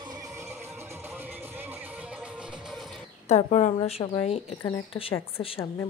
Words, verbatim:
তারপর আমরা সবাই এখানে একটা শ্যাক্সের সামনে